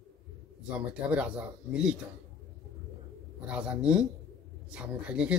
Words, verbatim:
Giờ mà theo với raza milita raza ni sama khaile ke